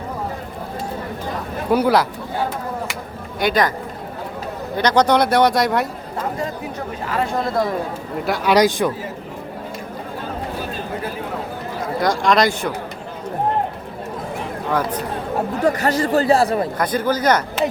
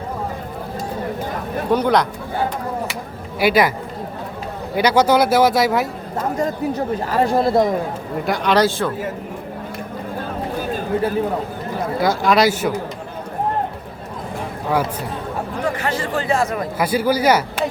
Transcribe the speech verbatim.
কোনগুলা? এইটা এটা কত হলে দেওয়া যায় ভাই? দাম ধরে তিনশো পয়সা, আড়াইশো হলে দেওয়া যাবে। এটা আড়াইশো, এটা আড়াইশো। আচ্ছা, আর দুটো খাসির কলিজা আছে ভাই। খাসির কলিজা